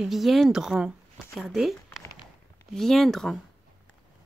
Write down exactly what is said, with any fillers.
Viendront. Regardez. Viendront.